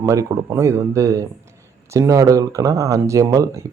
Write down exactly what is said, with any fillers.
மாதிரி கொடுக்கணும். இது வந்து சின்ன ஆடுகளுக்குனா அஞ்சு எம்எல்